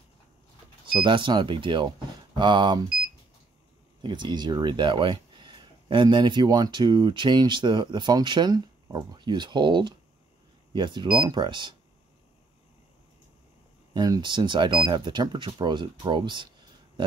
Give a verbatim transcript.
So that's not a big deal. Um, I think it's easier to read that way. And then if you want to change the, the function or use hold, you have to do long press. And since I don't have the temperature probes,